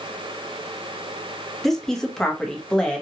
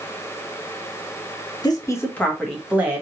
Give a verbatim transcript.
This piece of property fled